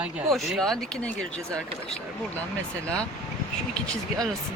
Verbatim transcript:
Geldik. Boşluğa dikine gireceğiz arkadaşlar. Buradan mesela şu iki çizgi arasında